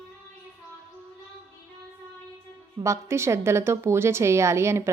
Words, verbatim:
భక్తి శ్రద్ధలతో పూజ చేయాలి అని